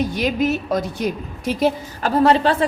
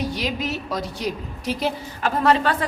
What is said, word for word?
ये भी और ये भी, ठीक है। अब हमारे पास